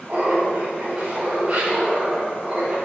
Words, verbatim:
(no speech)